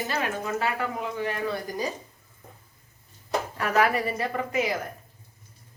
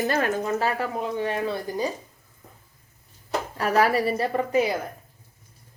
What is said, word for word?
പിന്നെ വേണം കൊണ്ടാട്ട മുളക് വേണം ഇതിന്. അതാണ് ഇതിൻ്റെ പ്രത്യേകത.